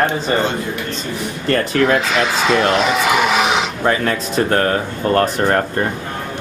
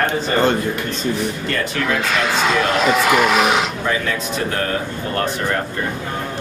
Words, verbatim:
That is a yeah T-Rex at scale. At scale, right next to the Velociraptor.